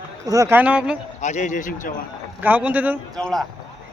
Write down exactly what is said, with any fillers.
काय नाव आपलं? अजय जयसिंग चव्हाण. गाव कोणतं? जवळा.